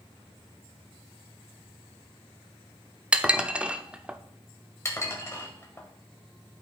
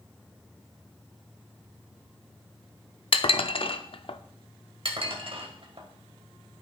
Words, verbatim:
(no speech)